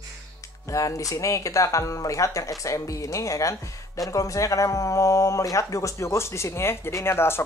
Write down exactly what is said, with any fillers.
Dan di sini kita akan melihat yang X C M B ini ya kan. Dan kalau misalnya kalian mau melihat jurus-jurus di sini ya, jadi ini adalah